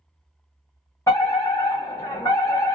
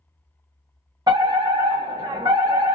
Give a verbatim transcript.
(no speech)